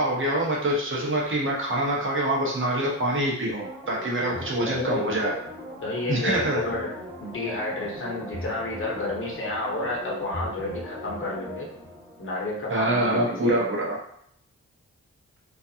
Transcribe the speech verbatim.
हो गया हो, मैं तो सोचूंगा कि मैं खाना ना खा के वहां बस नारियल का पानी ही पीऊं ताकि मेरा कुछ वजन कम हो जाए। तो ये डिहाइड्रेशन जितना भी इधर गर्मी से यहाँ हो रहा है तब वहाँ जो है कि खत्म कर देंगे नारियल का पानी पूरा पूरा।